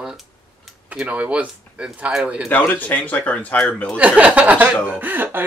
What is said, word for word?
You know, it was entirely his That would have changed, like, our entire military force, though.